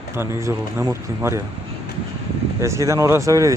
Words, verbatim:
Lan iyice bu ne mutluyum var ya. Eskiden orası öyleydi.